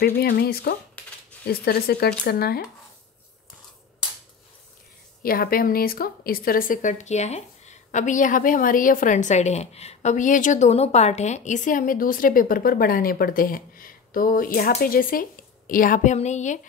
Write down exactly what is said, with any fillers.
पे भी हमें इसको इस तरह से कट करना है। यहाँ पे हमने इसको इस तरह से कट किया है। अभी यहाँ पे हमारी ये फ्रंट साइड है। अब ये जो दोनों पार्ट हैं इसे हमें दूसरे पेपर पर बढ़ाने पड़ते हैं। तो यहाँ पे जैसे यहाँ पे हमने ये